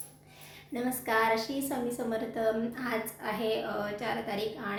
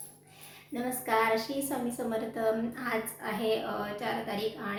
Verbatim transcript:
नमस्कार, श्री स्वामी समर्थ। आज आहे चार तारीख आणि